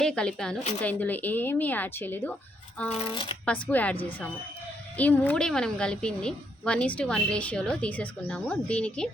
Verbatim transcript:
కలిపాను, ఇంకా ఇందులో ఏమీ యాడ్ చేయలేదు. పసుపు యాడ్ చేసాము. ఈ మూడే మనం కలిపింది వన్ ఈస్ టు వన్ రేషియోలో తీసేసుకున్నాము. దీనికి